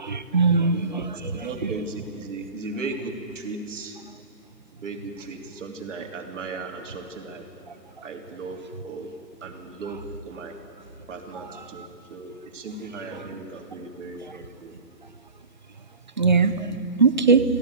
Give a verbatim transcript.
Mm. So I love music. It's a, it's a very good treat, very good treat. Something I admire and something I I love or and would love for my partner to do. So a simple high and low can play a very wonderful. Yeah. Okay.